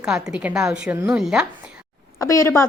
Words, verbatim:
കാത്തിരിക്കേണ്ട ആവശ്യമൊന്നുമില്ല. അപ്പോൾ ഈ ഒരു